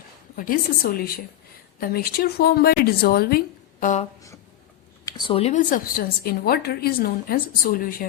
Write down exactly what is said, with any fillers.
What is the solution? The mixture formed by dissolving a soluble substance in water is known as solution.